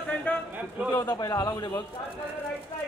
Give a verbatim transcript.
कुठे होता पहिला आला कुठे बघ